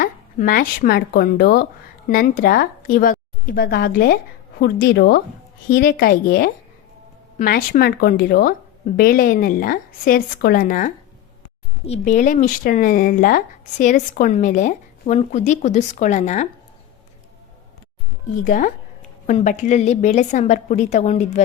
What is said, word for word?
Mash ಮಾಡಿಕೊಂಡು ನಂತರ ಇವಾಗ ಇವಾಗಲೇ ಹುರಿದಿರೋ ಹೀರೆಕಾಯಿಗೆ ಮ್ಯಾಶ್ ಮಾಡ್ಕೊಂಡಿರೋ ಬೇಳೆನೆಲ್ಲ ಸೇರಿಸ್ಕೊಳ್ಳೋಣ. ಈ ಬೇಳೆ ಮಿಶ್ರಣನೆಲ್ಲ ಸೇರಿಸ್ಕೊಂಡ್ಮೇಲೆ ಒಂದು ಕುದಿ ಕುದಿಸ್ಕೊಳ್ಳೋಣ. ಈಗ ಒಂದು ಬಟ್ಲಲ್ಲಿ ಬೇಳೆ ಸಾಂಬಾರು ಪುಡಿ ತೊಗೊಂಡಿದ್ವಲ್ಲ